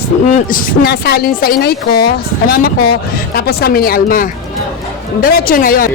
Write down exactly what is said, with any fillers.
nasalin sa inay ko, sa mama ko, tapos kami ni Alma. Diretso na yon.